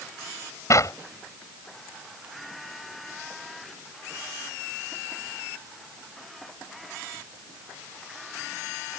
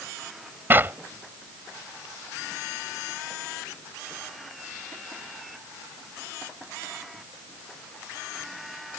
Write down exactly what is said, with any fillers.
(no speech)